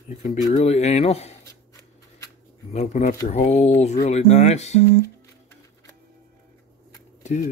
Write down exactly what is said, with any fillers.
You can be really anal and open up your holes really nice. Mm-hmm.